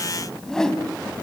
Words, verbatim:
(no speech)